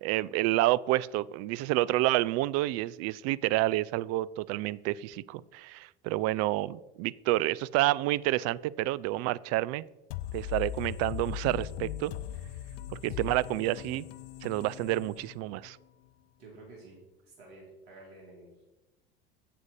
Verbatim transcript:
eh, el lado opuesto, dices el otro lado del mundo y es, y es literal, es algo totalmente físico. Pero bueno, Víctor, esto está muy interesante, pero debo marcharme. Te estaré comentando más al respecto, porque el tema de la comida sí se nos va a extender muchísimo más. Yo creo que sí, está bien, háganle.